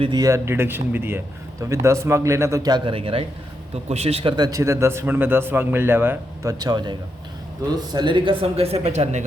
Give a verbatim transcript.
भी दिया है, डिडक्शन भी दिया है। तो अभी दस मार्क लेना तो क्या करेंगे, राइट। तो कोशिश करते अच्छे से दस मिनट में दस मार्क मिल जाए तो अच्छा हो जाएगा। तो सैलरी का सम कैसे पहचानने का,